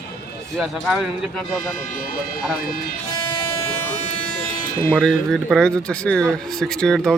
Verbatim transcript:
so మరి వీటి price వచ్చేసి సిక్స్టీ ఎయిట్ థౌసండ్